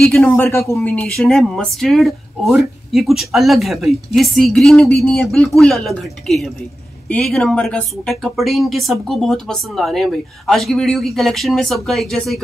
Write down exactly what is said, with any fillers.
एक नंबर का कॉम्बिनेशन है मस्टर्ड और ये कुछ अलग है भाई, ये सी ग्रीन भी नहीं है, बिल्कुल अलग हटके है भाई। एक नंबर का सूट है, कपड़े इनके सबको बहुत पसंद आ रहे हैं भाई। आज की वीडियो की कलेक्शन में सबका एक जैसा